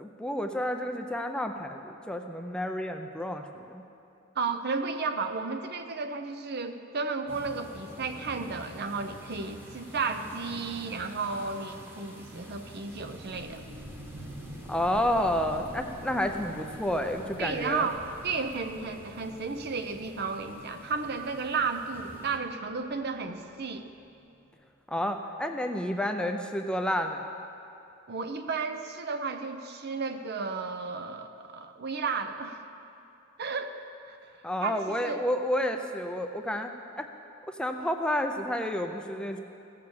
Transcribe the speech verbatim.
不过我知道这个是加拿大牌子，叫什么 Mary and Brown 什么的。哦，可能不一样吧。我们这边这个它就是专门供那个比赛看的，然后你可以吃炸鸡，然后你可以就是喝啤酒之类的。哦，那那还挺不错哎，就感觉。对，然后对，很很很神奇的一个地方，我跟你讲，他们的那个辣度、辣的程度分得很细。哦，哎，那你一般能吃多辣呢？我一般吃的话就吃那个微辣的。哦，我也我我也是，我我感觉，哎，我想 Popeyes 它也有不是那种